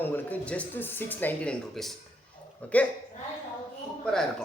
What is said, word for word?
உங்களுக்கு just six ninety nine rupees. Okay, சூப்பராக இருக்கும்.